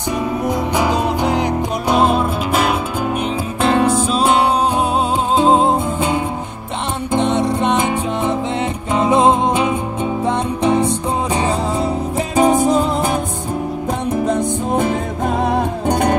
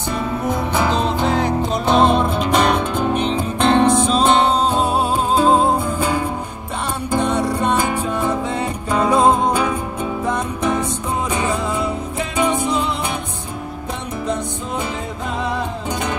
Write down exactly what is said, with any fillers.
Un mundo de color intenso, tanta racha de calor, tanta historia de los dos, tanta soledad.